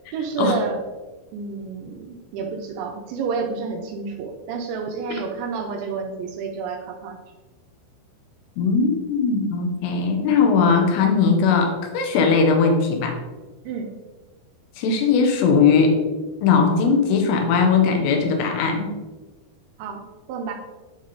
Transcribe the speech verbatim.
就是，哦。嗯，也不知道，其实我也不是很清楚，但是我之前有看到过这个问题，所以就来考考你。嗯，OK，那我考你一个科学类的问题吧。嗯。其实也属于脑筋急转弯，我感觉这个答案。好，问吧。